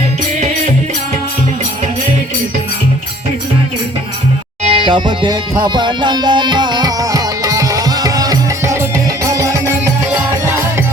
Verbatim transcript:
कब देखा बनंगना